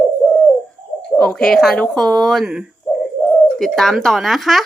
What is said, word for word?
โอเคค่ะทุกคนติดตามต่อนะคะ